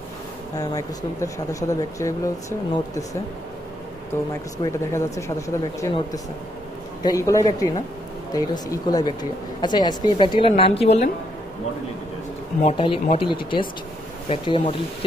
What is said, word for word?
মাইক্রোস্কোপের সাদা সাদা ব্যাকটেরিয়াগুলো হচ্ছে নড়তেছে। তো মাইক্রোস্কোপ এটা দেখা যাচ্ছে সাদা সাদা ব্যাকটেরিয়া নড়তেছে। এটা ইকোলাই ব্যাকটেরিয়া না? তো এটা হচ্ছে ইকোলাই ব্যাকটেরিয়া। আচ্ছা, আজকে এই ব্যাকটেরিয়ার নাম কি বললেন? Mortality test. Mortality test bacteria mortality